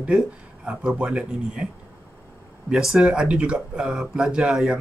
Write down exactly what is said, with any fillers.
ada uh, perbualan ini. Eh. Biasa ada juga uh, pelajar yang